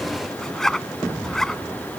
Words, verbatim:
(no speech)